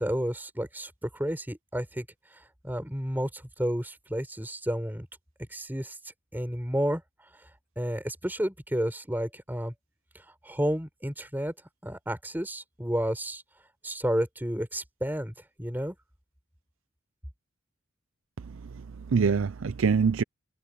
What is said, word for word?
that was like super crazy. I think uh, most of those places don't exist anymore, uh, especially because like um, home internet uh, access was started to expand. You know. Yeah, I can.